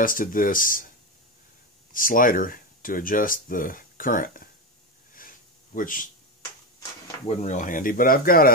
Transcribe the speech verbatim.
Adjusted this slider to adjust the current, which wasn't real handy, but I've got a